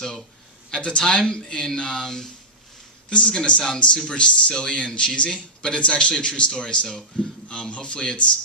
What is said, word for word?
So at the time in, um, this is going to sound super silly and cheesy, but it's actually a true story, so um, hopefully it's